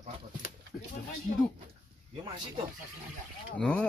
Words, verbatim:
Masih itu. Ya masih tuh. No.